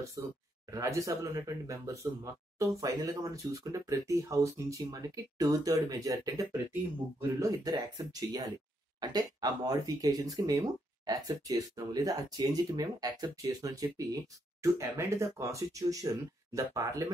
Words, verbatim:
రాజ్యసభలో ఉన్నటువంటి మెంబర్స్ మొత్తం ఫైనల్ గా మనం చూసుకుంటే ప్రతి హౌస్ నుంచి మనకి టూ థర్డ్ మెజారిటీ అంటే ప్రతి ముగ్గురులో ఇద్దరు యాక్సెప్ట్ చేయాలి. అంటే ఆ మోడిఫికేషన్స్ కి మేము యాక్సెప్ట్ చేస్తున్నాము లేదా ఆ చేంజ్ కి మేము యాక్సెప్ట్ చేస్తున్నాం అని చెప్పి to amend the constitution the parliament